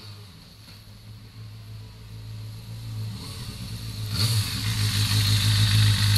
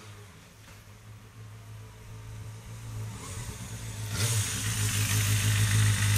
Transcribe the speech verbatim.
(no speech)